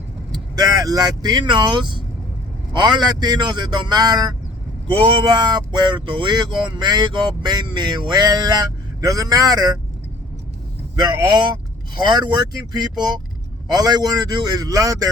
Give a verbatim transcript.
that Latinos, all Latinos, it don't matter, Cuba, Puerto Rico, Mexico, Venezuela, doesn't matter. They're all hardworking people. All they want to do is love their